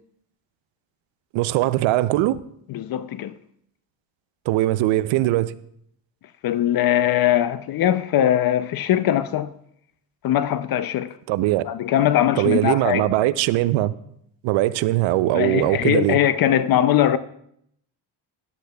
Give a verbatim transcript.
نسخه واحده في العالم كله؟ بالظبط كده. طب وايه مس- وإيه- فين دلوقتي؟ في ال- هتلاقيها في في الشركة نفسها، في المتحف بتاع الشركة. طب هي بعد كده ما اتعملش طب هي ليه منها ما ما حاجة. بعتش منها ما بعتش منها او او هي او كده هي هي ليه؟ كانت معمولة